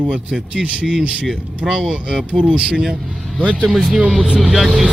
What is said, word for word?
ті чи інші правопорушення. Давайте ми знімемо цю якість.